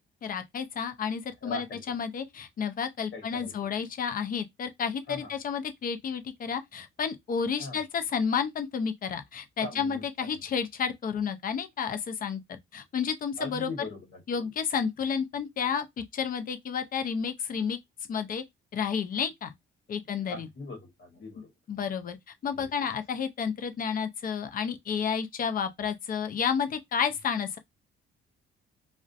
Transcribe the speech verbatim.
राखायचा आणि जर तुम्हाला राखायचा. त्याच्यामध्ये नव्या कल्पना काहीतरी. जोडायच्या आहेत, तर हां, काहीतरी हां. त्याच्यामध्ये क्रिएटिव्हिटी करा. पण हां. ओरिजिनलचा सन्मान पण तुम्ही करा. त्याच्यामध्ये चांगलं, काही चांगलं. छेडछाड करू नका, नाही का, असं सांगतात. म्हणजे तुमचं अगदी बरोबर बरोबर, अगदी. योग्य संतुलन पण त्या पिक्चरमध्ये किंवा त्या रिमेक्स रिमिक्समध्ये राहील, नाही का, एकंदरीत. अगदी बरोबर, अगदी बरोबर. बरोबर. मग बघा ना, निश्चितच. आता हे तंत्रज्ञानाचं आणि एआयच्या वापराचं यामध्ये काय स्थान असं